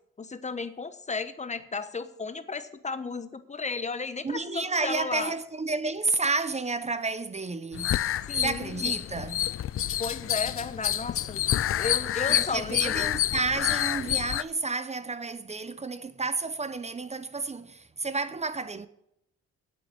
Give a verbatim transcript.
Você também consegue conectar seu fone para escutar a música por ele. Olha aí, nem precisa do celular. Menina, e até responder mensagem através dele. Sim. Você acredita? Pois é, é verdade. Nossa, eu, eu só receber mensagem, enviar mensagem através dele, conectar seu fone nele. Então, tipo assim, você vai para uma academia